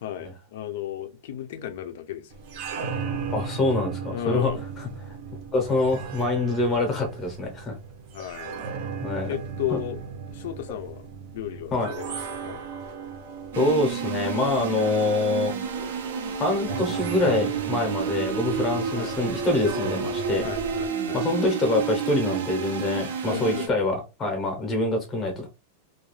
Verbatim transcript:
はい。あの、気分転換になるだけですよ。あ、そうなんですか。それは、うん。僕はそのマインドで生まれたかったですね。はい。えっはい。と、翔太さんは料理ははい。されますか？そうですね。まあ、あの半年ぐらい前まで僕フランスに住んで、一人で住んでまして、はいはいまあ、その時とかやっぱり一人なんて全然、まあそういう機会は、はい、まあ自分が作んないと